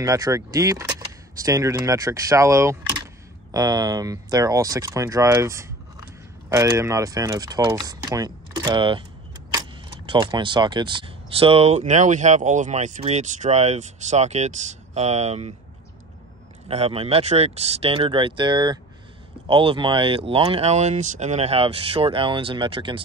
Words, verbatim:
metric deep, standard and metric shallow. Um, they're all six point drive. I am not a fan of twelve point uh, twelve point sockets. So now we have all of my three eighths drive sockets. Um, I have my metric standard right there, all of my long Allens, and then I have short Allens and metric and